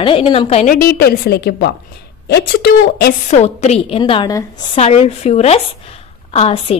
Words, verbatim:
ഇനി നമുക്ക് അതിന്റെ ഡീറ്റെയിൽസിലേക്ക് പോവാം. H two S O three എന്താണ്? Sulphurous acid.